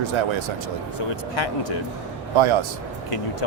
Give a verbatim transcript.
that way, essentially. So it's patented by us. Can you tell